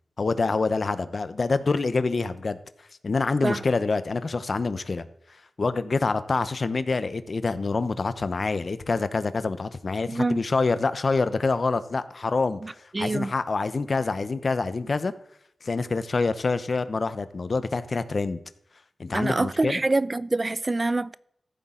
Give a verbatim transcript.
هو ده هو ده الهدف بقى، ده ده الدور الايجابي ليها بجد. ان انا عندي صح. مشكله دلوقتي، انا كشخص عندي مشكله، وجيت عرضتها على السوشيال ميديا، لقيت ايه ده، نوران متعاطفه معايا، لقيت كذا كذا كذا متعاطف معايا، لقيت حد مم. بيشاير، لا شاير ده كده غلط، لا حرام، عايزين ايوه. حق، او عايزين كذا عايزين كذا عايزين كذا. تلاقي ناس كده تشير شير شير، مره واحده الموضوع بتاعك طلع ترند. انت عندك انا اكتر مشكله. حاجه بجد بحس انها ما